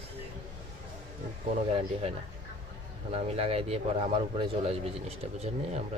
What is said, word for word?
কোনো গ্যারান্টি হয় না, মানে আমি লাগাই দিয়ে পরে আমার উপরে চলে আসবে জিনিসটা, বুঝেন নি? আমরা